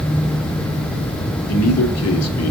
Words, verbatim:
In either case, be